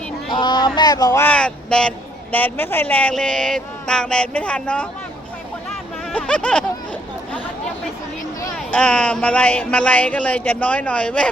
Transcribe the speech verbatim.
อ๋อแม่บอกว่าแดดแดดไม่ค่อยแรงเลยต่างแดดไม่ทันเนาะไปโคราชมาแล้วก็เตรียมไปสุรินทร์ด้วยอ่ามาลัยมาลัยก็เลยจะน้อยหน่อยแม่